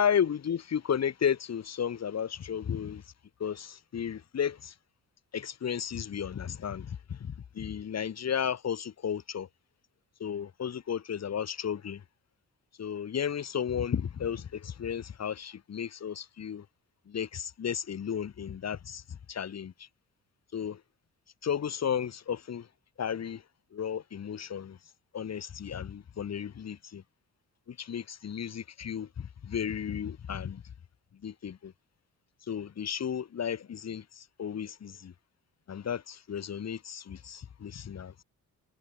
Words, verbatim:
We do feel connected to songs about struggles because they reflect experiences we understand. The Nigeria hustle culture. So hustle culture is about struggling. So hearing someone else experience hardship makes us feel less less alone in that challenge. So struggle songs often carry raw emotions, honesty and vulnerability, which makes the music feel very real and relatable. So they show life isn't always easy, and that resonates with listeners.